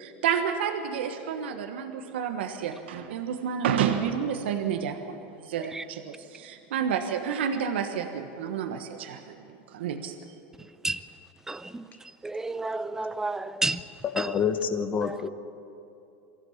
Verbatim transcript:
ده نفر دیگه اشکال نداره، من دوست دارم وصیت کنم. امروز من بیرون به ساید نگهبان زره چه بود من وصیت من حمیدم وصیت نمی‌کنم، اونم وصیت شهروندی می‌کنم. نکست. به این نظر آره سه بار